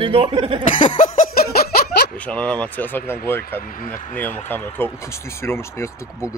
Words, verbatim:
Više ono nama cijela svaki dan govori kad nije imamo kameru, kao kako što ti siromašni, ja sam tako bogat.